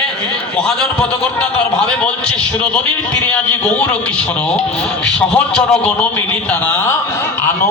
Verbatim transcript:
মহাজন পদকর্তা তার ভাবে বলছে, সুরধনির তীরে আজি গৌর কিশোর সহচর গণ মিলি তারা আনো